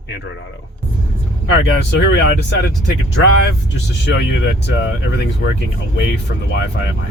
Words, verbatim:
Android Auto. All right, guys, so here we are. I decided to take a drive just to show you that uh, everything's working away from the Wi-Fi at my